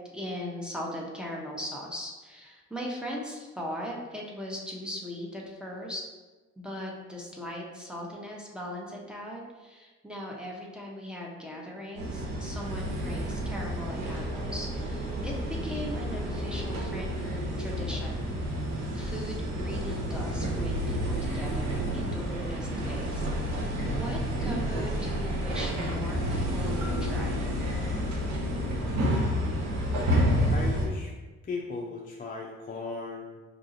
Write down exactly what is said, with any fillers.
in salted caramel sauce. My friends thought it was too sweet at first, but the slight saltiness balanced it out. Now, every time we have gatherings, someone brings caramel and apples. It became an unofficial friend group tradition. Food really does bring people together in the weirdest ways. What combo do you wish more people would try? I wish people would try corn